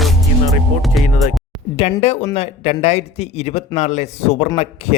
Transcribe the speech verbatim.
ഇന്ന് റിപ്പോർട്ട് ചെയ്യുന്നത് രണ്ട് ഒന്ന് രണ്ടായിരത്തി ഇരുപത്തിനാലിലെ സുവർണ